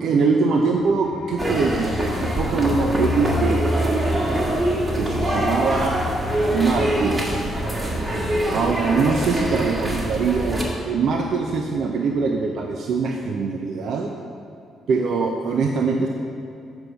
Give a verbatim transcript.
En el último tiempo, ¿qué te enfoca en una película que se llamaba Mártires? Ahora, no sé si te recomendaría. Mártires es una película que me pareció una genialidad, pero honestamente